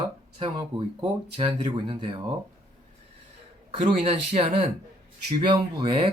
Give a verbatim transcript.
사용하고 있고 제안드리고 있는데요. 그로 인한 시야는 주변부의